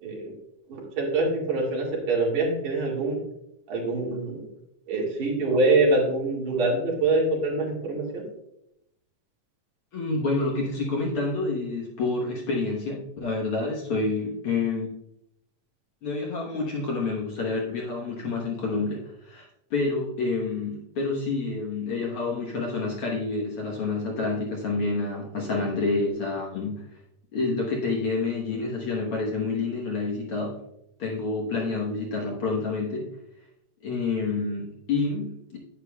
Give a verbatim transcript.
Eh, conocer toda esta información acerca de los viajes, ¿tienes algún algún, eh, sitio web, algún lugar donde pueda encontrar más información? Mm, Bueno, lo que te estoy comentando es por experiencia, la verdad, estoy, eh, no he viajado mucho en Colombia, me gustaría haber viajado mucho más en Colombia, pero, em, pero sí, em, he viajado mucho a las zonas caribes, a las zonas atlánticas también, a, a San Andrés, a mm, eh, lo que te dije de Medellín, esa ciudad me parece muy linda y no la he visitado, tengo planeado visitarla prontamente. em, y